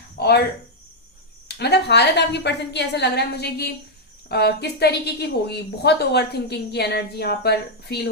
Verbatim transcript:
और मतलब हालत आपकी पर्सन की ऐसा लग रहा है मुझे कि आ, किस तरीके की होगी, बहुत ओवर थिंकिंग की एनर्जी यहाँ पर फील